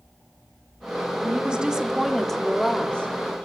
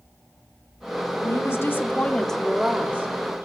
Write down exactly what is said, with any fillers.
And he was disappointed to the last.